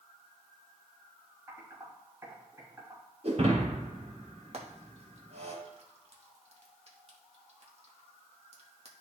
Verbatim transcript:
(no speech)